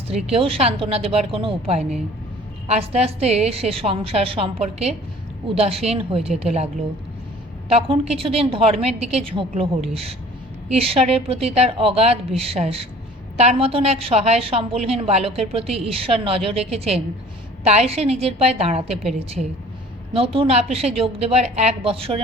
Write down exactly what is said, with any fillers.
স্ত্রীকেও সান্ত্বনা দেবার কোনো উপায় নেই। আস্তে আস্তে সে সংসার সম্পর্কে উদাসীন হয়ে যেতে লাগলো। তখন কিছুদিন ধর্মের দিকে ঝুঁকল হরিশ। ঈশ্বরের প্রতি তার অগাধ বিশ্বাস। তার মতন এক সহায় সম্বলহীন বালকের প্রতি ঈশ্বর নজর রেখেছেন, তাই সে নিজের পায়ে দাঁড়াতে পেরেছে। নতুন আপিসে যোগ দেবার এক বৎসরের